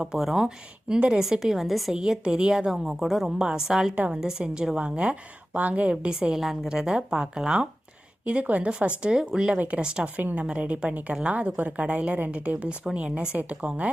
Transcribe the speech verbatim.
போகிறோம். இந்த ரெசிபி வந்து செய்ய தெரியாதவங்க கூட ரொம்ப அசால்ட்டாக வந்து செஞ்சுருவாங்க. வாங்க எப்படி செய்யலாங்கிறத பார்க்கலாம். இதுக்கு வந்து ஃபஸ்ட்டு உள்ளே வைக்கிற ஸ்டஃபிங் நம்ம ரெடி பண்ணிக்கலாம். அதுக்கு ஒரு கடாயில் ரெண்டு டேபிள் ஸ்பூன் எண்ணெய் சேர்த்துக்கோங்க.